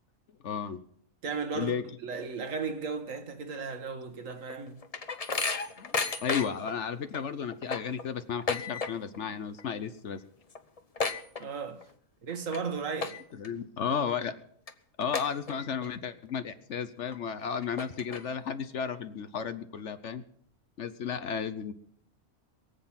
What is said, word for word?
اه. تعمل برضه اللي ال- الاغاني الجو بتاعتها كده لها جو كده، فاهم؟ ايوه، انا على فكره برضو انا في اغاني كده بسمعها محدش يعرف ان انا بسمعها، يعني انا بسمع اليس بس. اه لسه برضه رايق. اه ولا. اه اقعد اسمع مثلا اغنيه اجمل احساس، فاهم، واقعد مع نفسي كده، ده محدش يعرف الحوارات دي كلها، فاهم. بس لا،